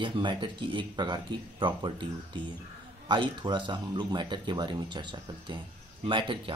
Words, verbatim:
यह मैटर की एक प्रकार की प्रॉपर्टी होती है। आइए थोड़ा सा हम लोग मैटर के बारे में चर्चा करते हैं। मैटर क्या